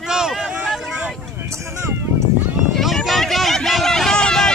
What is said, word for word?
Go!